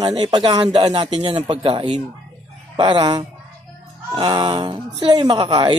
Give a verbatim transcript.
ay paghahandaan natin yan ng pagkain para uh, sila ay makakain.